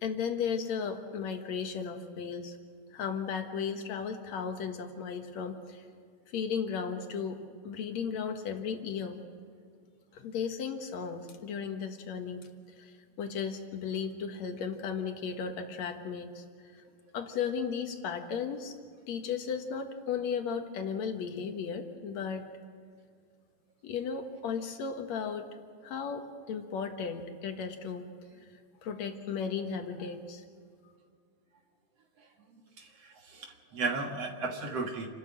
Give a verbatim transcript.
And then there's the migration of whales. Humpback whales travel thousands of miles from feeding grounds to breeding grounds every year. They sing songs during this journey, which is believed to help them communicate or attract mates. Observing these patterns teaches us not only about animal behavior, but you know also about how important it is to protect marine habitats. Yeah, no, a- absolutely.